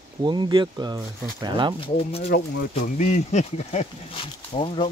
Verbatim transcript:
cuống ghiếc là còn khỏe lắm. Hôm nó rộng tưởng đi. Hôm rộng